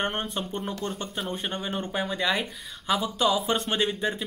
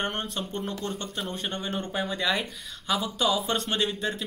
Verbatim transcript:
संपूर्ण कोर्स फक्त नऊशे नव्याण्णव रुपयामध्ये आहेत। हा फक्त ऑफर्स मध्ये विद्यार्थी